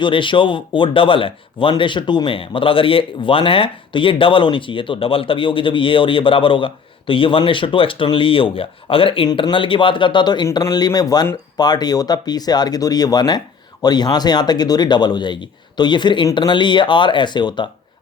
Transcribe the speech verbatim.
जो रेशियो वो डबल है, वन रेशियो टू में है, मतलब अगर ये वन है तो ये डबल होनी चाहिए, तो डबल तभी होगी जब ये और ये बराबर होगा, तो ये वन रेशियो टू एक्सटर्नली ये हो गया। अगर इंटरनल की बात करता तो इंटरनली में वन पार्ट ये होता, पी से आर की दूरी ये वन है और यहाँ से यहाँ तक की दूरी डबल हो जाएगी, तो ये फिर इंटरनली ये आर ऐसे होता।